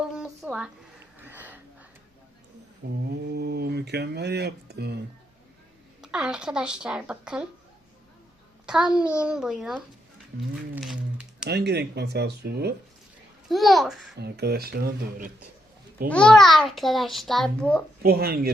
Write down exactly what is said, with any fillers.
olması var. Oo, mükemmel yaptın. Arkadaşlar bakın. Tam mim boyu. Hmm. Hangi renk masal su bu? Mor. Arkadaşlarına da öğret. Bu mor mu? Arkadaşlar bu. Bu hangi